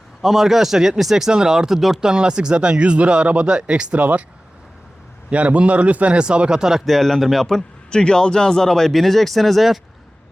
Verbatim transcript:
Ama arkadaşlar yetmiş seksen lira artı dört tane lastik zaten yüz lira arabada ekstra var. Yani bunları lütfen hesaba katarak değerlendirme yapın. Çünkü alacağınız arabayı binecekseniz eğer